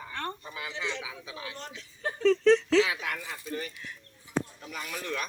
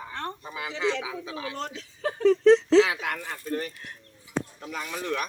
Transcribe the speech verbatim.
ประมาณห้าตันสบายห้าตันอัดไปเลยกำลังมันเหลือ